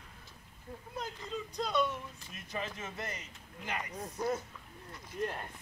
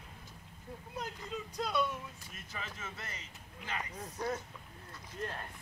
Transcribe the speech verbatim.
My little toes. You tried to evade. Nice. Yes.